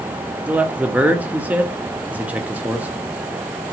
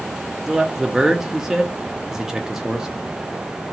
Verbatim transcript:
The, the bird, he said, as he checked his horse.